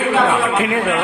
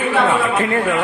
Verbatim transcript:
Ini